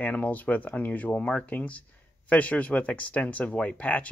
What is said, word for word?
animals with unusual markings, fishers with extensive white patches,